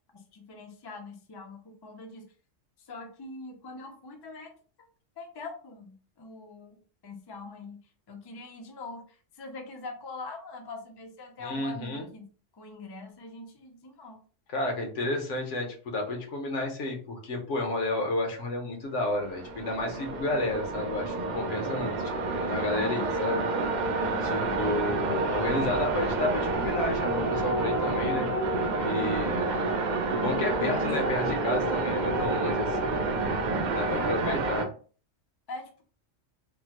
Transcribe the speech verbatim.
a se diferenciar desse alma por conta disso. Só que quando eu fui também, tem tempo o, esse alma aí. Eu queria ir de novo. Se você quiser colar, mano, eu posso ver se eu tenho alguma amiga Uhum. aqui com ingresso e a gente desenrola. Cara, é interessante, né? Tipo, dá pra gente combinar isso aí, porque, pô, é um rolê, eu acho um rolê muito da hora, velho. Tipo, ainda mais se ir com galera, sabe? Eu acho que compensa muito, tipo, juntar a galera aí, sabe? Tipo, organizar dá pra gente, dá pra gente combinar, chamar o pessoal por aí também, né? E o bom é que é perto, né? Perto de casa também, não é tão longe assim. Dá pra aproveitar. É tipo